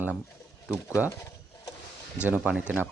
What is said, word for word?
টুকরা যেন পানিতে না